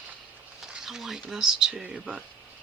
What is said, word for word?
I like this too, but